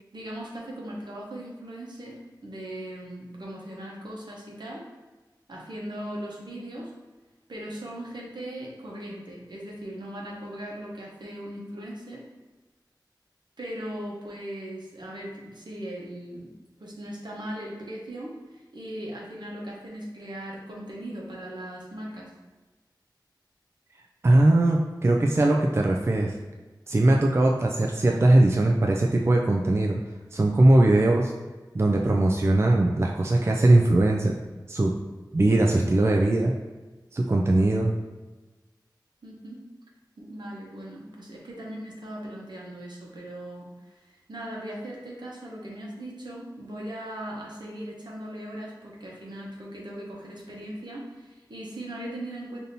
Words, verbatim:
digamos que hace como el trabajo de influencer, de promocionar cosas y tal, haciendo los vídeos, pero son gente corriente, es decir, no van a cobrar lo que hace un influencer, pero pues, a ver, sí, el, pues no está mal el precio y al final lo que hacen es crear contenido para las marcas. Ah, creo que sé a lo que te refieres. Sí me ha tocado hacer ciertas ediciones para ese tipo de contenido. Son como videos donde promocionan las cosas que hace el influencer, su vida, su estilo de vida, su contenido. Ujú. Vale, bueno, pues es que también me estaba planteando eso, pero nada, voy a hacerte caso a lo que me has dicho, voy a, a seguir echándole horas porque al final creo que tengo que coger experiencia y si no había tenido en cuenta